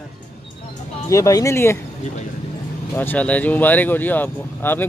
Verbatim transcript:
ये भाई ने लिए? जी भाई। माशाल्लाह जी, मुबारक हो जी आपको। आपने